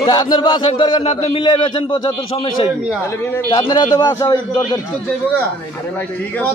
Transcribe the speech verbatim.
আপনার বাসার দরকার না, আপনি মিলে বেছেন পঁচাত্তর সমস্যা আপনার এত বাসা দরকার।